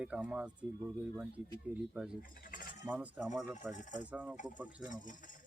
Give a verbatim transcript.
कामं असतील गोरगरिबांची ती केली पाहिजेत. माणूस कामाचा पाहिजे, पैसा नको, पक्ष नको.